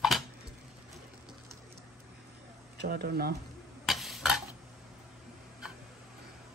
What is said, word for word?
So I don't know.